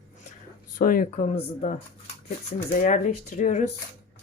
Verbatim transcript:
Son yufkamızı da tepsimize yerleştiriyoruz.